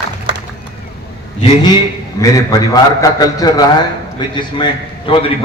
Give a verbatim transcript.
यही मेरे परिवार का कल्चर रहा है, जिसमें चौधरी